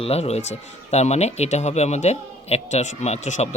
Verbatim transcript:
রয়েছে, তার মানে এটা হবে আমাদের একটা মাত্র শব্দ।